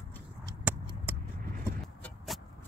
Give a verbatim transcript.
(no speech)